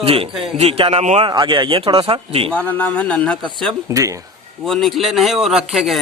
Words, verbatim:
जी जी, क्या नाम हुआ? आगे आइए थोड़ा सा जी। हमारा नाम है नन्हा कश्यप जी। वो निकले नहीं, वो रखे गए।